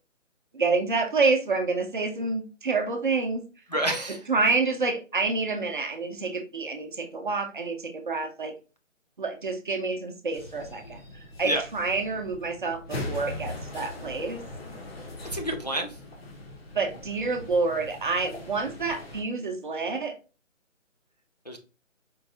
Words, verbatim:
getting to that place where I'm gonna say some terrible things, but Right. try and just like, I need a minute. I need to take a beat. I need to take a walk. I need to take a breath. Like, let just give me some space for a second. I Yeah. try to remove myself before it gets to that place. That's a good plan. But dear Lord, I once that fuse is lit There's